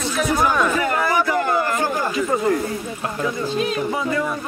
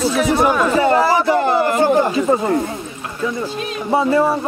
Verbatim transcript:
Mannewan